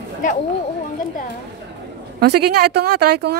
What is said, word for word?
Na, oo, oo, ang ganda. Oh, sige nga, ito nga, try ko nga.